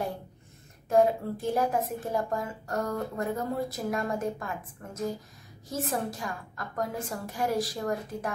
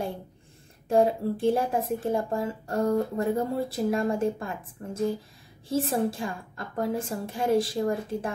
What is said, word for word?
जाईल. तर गेल्या तासिकेला आपण वर्गमूळ चिन्हामध्ये पाच म्हणजे ही संख्या आपण संख्या रेषेवरती